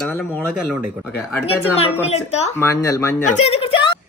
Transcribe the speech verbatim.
നല്ല മുളക് എല്ലാം ഉണ്ടായിക്കോട്ടെ. ഓക്കെ, അടുത്തായിട്ട് നമ്മൾ കുറച്ച് മഞ്ഞൾ മഞ്ഞൾ